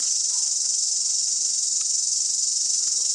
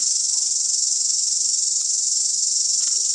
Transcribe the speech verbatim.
(no speech)